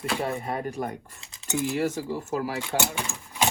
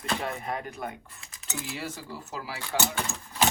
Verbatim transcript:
which I had it like two years ago for my car.